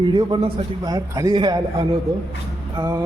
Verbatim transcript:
Video बनवण्यासाठी बाहेर खाली आलो होतो.